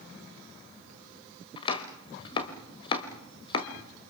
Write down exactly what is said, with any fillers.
(no speech)